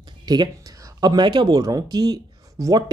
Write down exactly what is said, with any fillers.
ठीक है, अब मैं क्या बोल रहा हूँ कि व्हाट